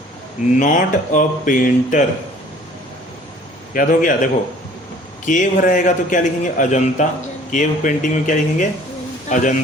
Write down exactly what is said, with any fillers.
Not a painter, याद हो गया। देखो केव रहेगा तो क्या लिखेंगे अजंता, केव पेंटिंग में क्या लिखेंगे अजंता।